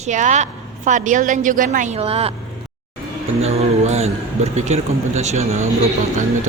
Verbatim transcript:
Sya, Fadil, dan juga Naila. Pendahuluan. Berpikir komputasional merupakan metode